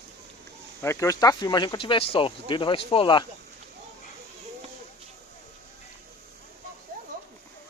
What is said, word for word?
É que hoje tá frio, imagina quando tiver sol, os dedos vai esfolar.